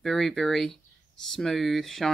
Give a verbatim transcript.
very, very smooth, shiny.